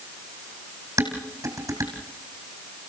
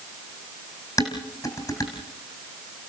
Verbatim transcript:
(no speech)